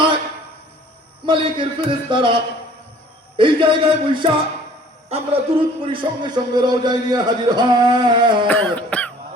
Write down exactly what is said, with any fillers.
মালিকের ফেরেশতারা এই জায়গায় বৈশা আমরা দুরূদ পড়ি, সঙ্গে সঙ্গে রওজায় নিয়ে হাজির হয়।